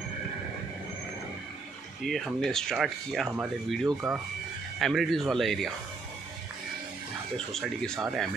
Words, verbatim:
ये हमने स्टार्ट किया हमारे वीडियो का एमिनिटीज़ वाला एरिया। यहाँ पे सोसाइटी के सारे